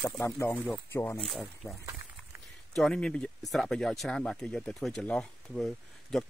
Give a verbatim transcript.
จับดำดองหยกจอนั่นเองบ่จอนี่มีสระประโยชน์ชนะบาเกยแต่ถ้วยจะล้อถ้วยหยก